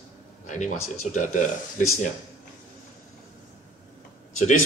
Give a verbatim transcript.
Nah ini Mas ya, sudah ada listnya. Jadi